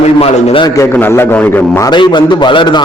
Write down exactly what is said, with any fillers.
தமிழ் மாலை இங்கதான் கேட்கணும், நல்லா கவனிக்கணும். மறை வந்து வளருதான்.